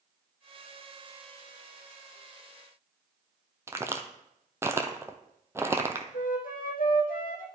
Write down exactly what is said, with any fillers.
(no speech)